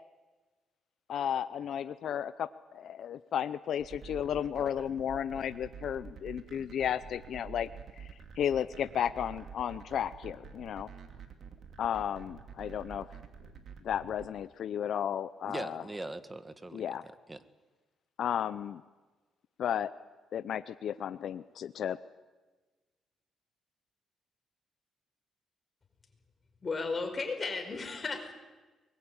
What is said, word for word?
uh, annoyed with her a couple, uh, find a place or two, a little or a little more annoyed with her enthusiastic, you know, like, hey, let's get back on, on track here, you know. Um, I don't know if that resonates for you at all. Uh, yeah, yeah, I, to- I totally yeah. get that, yeah. Um, but it might just be a fun thing to, to Well, okay then.